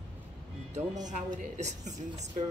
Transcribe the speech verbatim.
don't know how it is in the spirit.